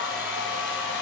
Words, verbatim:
(no speech)